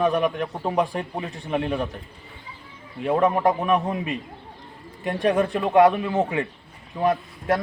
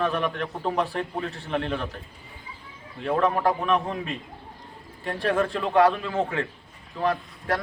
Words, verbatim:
झाला त्याच्या कुटुंबासहित पोलीस स्टेशनला नेलं जात आहे. एवढा मोठा गुन्हा होऊन बी त्यांच्या घरचे लोक अजून बी मोकळेत किंवा त्यांना